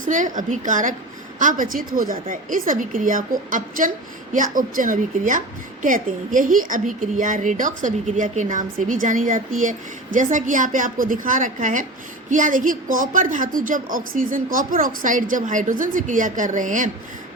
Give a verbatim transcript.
दूसरे अभिकारक अपचित हो जाता है। इस अभिक्रिया को अपचन या उपचन अभिक्रिया कहते हैं। यही अभिक्रिया रेडॉक्स अभिक्रिया के नाम से भी जानी जाती है। जैसा कि यहाँ पे आपको दिखा रखा है कि यहाँ देखिए कॉपर धातु जब ऑक्सीजन कॉपर ऑक्साइड जब हाइड्रोजन से क्रिया कर रहे हैं